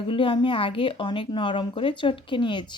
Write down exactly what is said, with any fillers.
এগুলো আমি আগে অনেক নরম করে চটকে নিয়েছি।